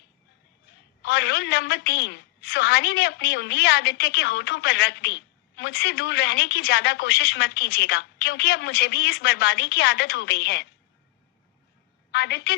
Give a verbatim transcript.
और rule number तीन, सुहानी ने अपनी उंगली आदित्य के होठों पर रख दी। मुझसे दूर रहने की ज्यादा कोशिश मत कीजिएगा, क्योंकि अब मुझे भी इस बर्बादी की आदत हो गई है। आदित्य